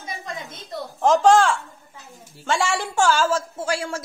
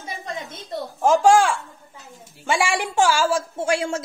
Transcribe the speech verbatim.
Pala dito. Opo. Malalim po ah, wag po kayong mag